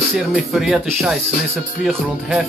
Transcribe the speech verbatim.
Ser mich verehrte Scheiße, lese Bücher und Hefte.